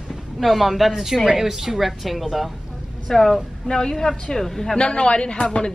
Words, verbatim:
No, Mom, that's too. It was too rectangle though. So no, you have two. You have. No, no, no, I didn't have one of